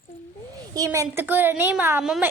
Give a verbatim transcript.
ఈ మెంతికూరని మా అమ్మమ్మ